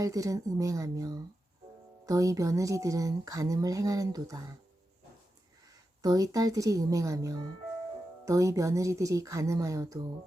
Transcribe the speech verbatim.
딸들은 음행하며 너희 며느리들은 간음을 행하는도다. 너희 딸들이 음행하며 너희 며느리들이 간음하여도